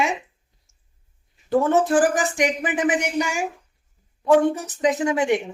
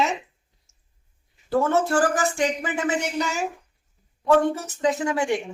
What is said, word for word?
है, दोनों थ्योरम का स्टेटमेंट हमें देखना है और उनका एक्सप्रेशन हमें देखना है।